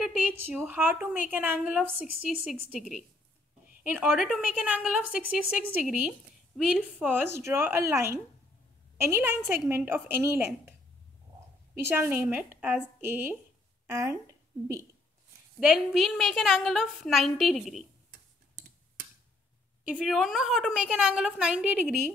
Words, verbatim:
to teach you how to make an angle of sixty-six degree. In order to make an angle of sixty-six degree, we'll first draw a line, any line segment of any length. We shall name it as A and B. Then we'll make an angle of ninety degree. If you don't know how to make an angle of ninety degree,